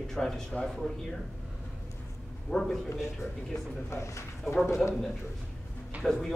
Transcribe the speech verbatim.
Try to strive for here. Work with your mentor and get some advice. And work with other mentors. Because we